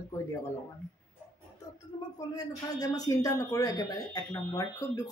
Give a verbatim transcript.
কৈ দিয়া অলপমান। তোমাক ক'লোৱে নহয় যে মই চিন্তা নকৰোঁ একেবাৰে এক নম্বৰ খুব দুখ